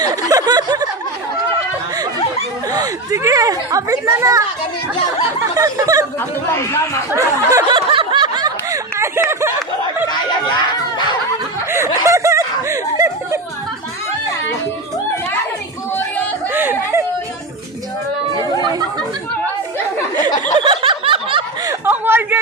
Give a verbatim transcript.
Sige, apit na na. Awkward.